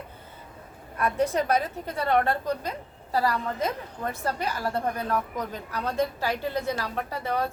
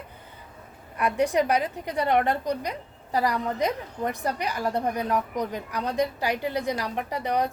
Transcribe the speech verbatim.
আর দেশের বাইরে থেকে যারা অর্ডার করবেন তারা আমাদের হোয়াটসঅ্যাপে আলাদাভাবে নক করবেন। আমাদের টাইটেলে যে নাম্বারটা দেওয়া